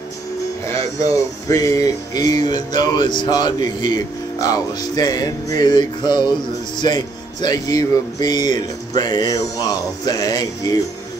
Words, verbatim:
I go fear, even though it's hard to hear. I will stand really close and say, thank you for being a friend. Well, thank you.